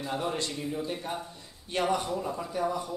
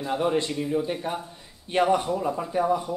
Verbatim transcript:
ordenadores y biblioteca, y abajo, la parte de abajo,